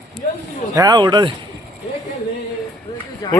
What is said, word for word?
হ্যাঁ ওটা